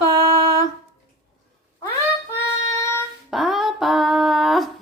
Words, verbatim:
Papa. Papa. Papa.